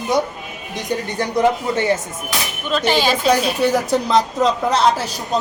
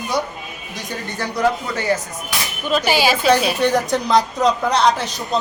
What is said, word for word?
দুই সাইডে ডিজাইন করা পুরোটাই এসএসসি পুরোটাই এসএসসি পেয়ে যাচ্ছেন মাত্র আপনারা আঠাশশো